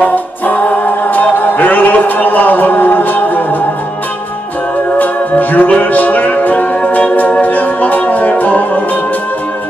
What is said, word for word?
Hear the flowers grow, you listen in my arms.